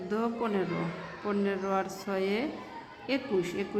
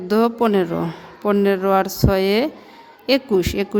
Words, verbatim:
চোদ্দো পনেরো, পনেরো আর ছয়ে একুশ, একুশ